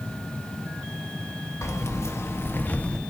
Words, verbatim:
(no speech)